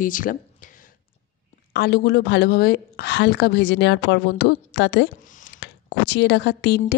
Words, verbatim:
দিয়েছিলাম। আলুগুলো ভালোভাবে হালকা ভেজে নেওয়ার পর বন্ধু তাতে কুচিয়ে রাখা তিনটে